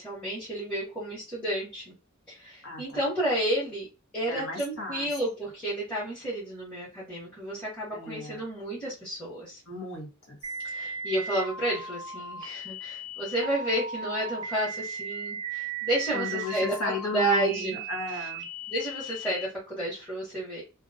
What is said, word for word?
Inicialmente ele veio como estudante. Ah, tá. Então pra ele Era era mais tranquilo, fácil. porque ele estava inserido no meio acadêmico e você acaba É. conhecendo muitas pessoas. Muitas. E eu falava pra ele, falei assim: "Você vai ver que não é tão fácil assim, deixa você Quando sair você da sai do faculdade, meio. É. deixa você sair da faculdade pra você ver".